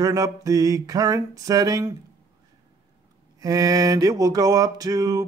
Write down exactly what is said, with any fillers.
turn up the current setting, and it will go up to